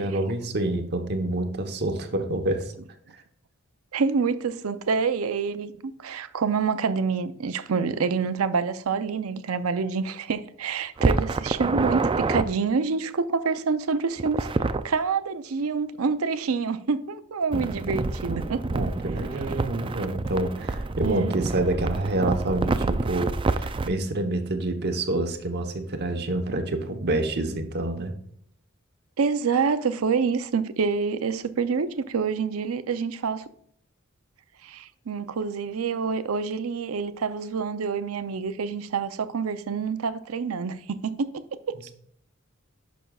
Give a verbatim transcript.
Eu não vi isso aí, então tem muito assunto para conversar. Tem muito assunto. É, e aí ele, como é uma academia, tipo, ele não trabalha só ali, né? Ele trabalha o dia inteiro. Então ele assistia muito picadinho e a gente ficou conversando sobre os filmes. Cada dia um, um trechinho. Muito divertido. Ah, que maneiro, né? Então, é bom que sai daquela relação de, tipo, bem extremista de pessoas que mal se interagiam pra, tipo, besties, então, né? Exato, foi isso. E é super divertido, porque hoje em dia ele- a gente fala. Inclusive, ho- hoje ele, ele tava zoando eu e minha amiga que a gente tava só conversando e não tava treinando.